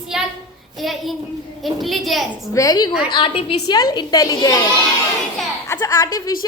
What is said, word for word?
Intelligence. Very good, artificial intelligence. अच्छा, artificial